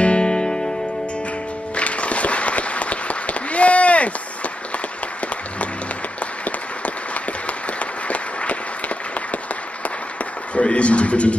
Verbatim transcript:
Yes! Very easy to fit into